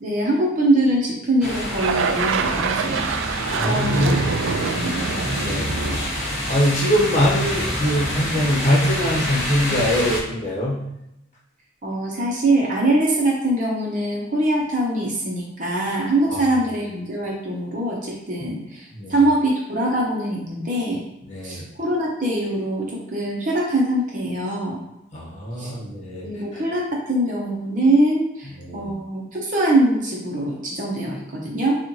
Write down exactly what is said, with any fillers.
네. 한국 분들은 지프니를 거의 이용을 안 하세요. 어. 네. 아니 지금 많이 그 상당히 발전한 상태인 줄 알고 있는데요. 어 사실 알엘에스 같은 경우는 코리아타운이 있으니까 한국 아. 사람들의 경제 활동으로 어쨌든 네. 상업이 돌아가고는 있는데 네. 코로나 때 이후로 쪼끔 쇠락한 상태예요. 아 네. 그리고 클럽 같은 경우는 네. 어 특수한 집으로 지정되어 있거든요.